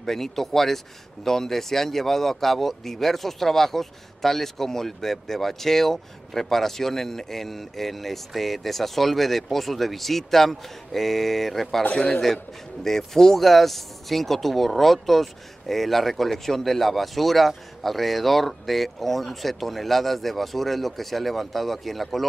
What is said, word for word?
Benito Juárez, donde se han llevado a cabo diversos trabajos, tales como el de, de bacheo, reparación en, en, en este desasolve de pozos de visita, eh, reparaciones de, de fugas, cinco tubos rotos, eh, la recolección de la basura, alrededor de once toneladas de basura es lo que se ha levantado aquí en la colonia.